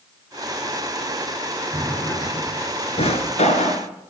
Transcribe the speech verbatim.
(no speech)